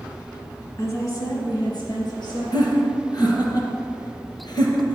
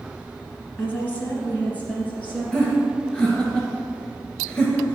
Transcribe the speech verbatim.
As I said, we had spent so